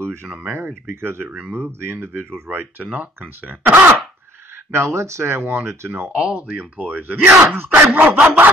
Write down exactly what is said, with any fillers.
dissolution of marriage because it removed the individual's right to not consent. Now, let's say I wanted to know all the employees of